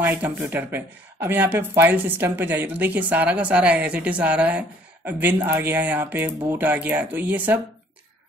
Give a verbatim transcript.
My computer पे। अब यहाँ पे फाइल सिस्टम पे जाइए तो देखिए सारा का सारा एज इट इज आ रहा है, विन आ गया, यहाँ पे बूट आ गया। तो ये सब